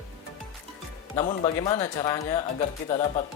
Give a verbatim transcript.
Namun bagaimana caranya agar kita dapat